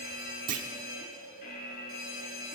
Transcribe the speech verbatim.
(no speech)